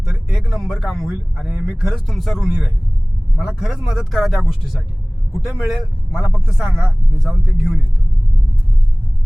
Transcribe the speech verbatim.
तर एक नंबर काम होईल आणि मी खरंच तुमचा ऋणी राहील. मला खरंच मदत करा त्या गोष्टीसाठी. कुठे मिळेल मला फक्त सांगा, मी जाऊन ते घेऊन येतो.